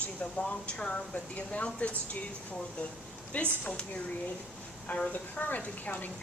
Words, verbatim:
the long term, but the amount that's due for the fiscal period or the current accounting